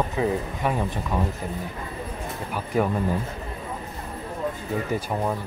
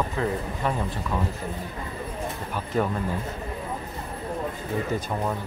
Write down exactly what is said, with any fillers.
퍼플 향이 엄청 강하기 때문에 밖에 오면은 열대 정원